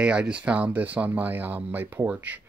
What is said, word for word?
I just found this on my um, my porch.